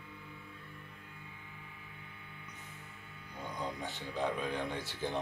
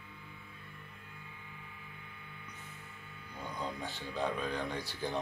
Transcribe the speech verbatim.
I'm not messing about really, I need to get on.